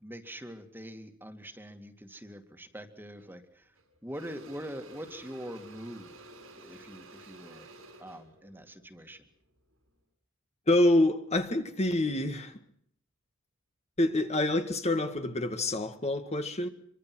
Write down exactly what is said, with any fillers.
make sure that they understand you can see their perspective? Like, what are what are what's your move if you if you were um, in that situation? So I think the it, it, I like to start off with a bit of a softball question.